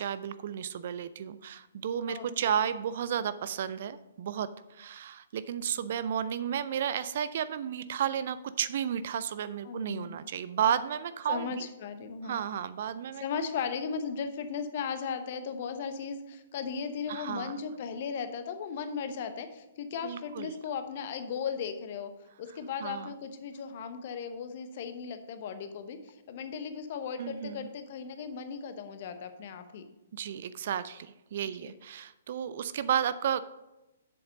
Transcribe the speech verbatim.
चाय बिल्कुल नहीं सुबह लेती हूँ। दो मेरे को चाय बहुत ज़्यादा पसंद है, बहुत। लेकिन सुबह मॉर्निंग में मेरा ऐसा है कि अब मैं मीठा लेना कुछ भी मीठा सुबह मेरे को नहीं होना चाहिए। बाद में मैं समझ खाऊँगी। पा रही हूँ, हाँ। हाँ, हाँ, बाद में मैं समझ पा रही हूँ कि मतलब जब फ़िटनेस पे आ जाते हैं तो बहुत सारी चीज़ का धीरे-धीरे वो मन हाँ, जो पहले रहता था वो मन मर जाता है क्योंकि आप बिल्कुल। फ़िटनेस को अपना एक गोल देख रहे हो। उसके बाद आप हाँ। में कुछ भी जो हार्म करे वो चीज़ सही नहीं लगता है बॉडी को भी। मेंटली भी उसको अवॉइड हुँ, हुँ। करते-करते कहीं न कहीं मन ही खत्म हो जाता है अपने आप ही। जी, एग्ज़ैक्टली यही है। तो उसके बाद आपका